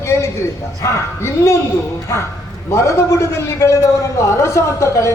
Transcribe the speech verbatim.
ಕೇಳಿದ್ರಿಂದ ಇನ್ನೊಂದು ಮರದ ಬುಡದಲ್ಲಿ ಬೆಳೆದವನನ್ನು ಅರಸ ಅಂತ ಕಳೆ